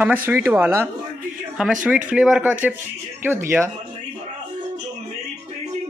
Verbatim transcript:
हमें स्वीट वाला हमें स्वीट फ्लेवर का चिप्स क्यों दिया?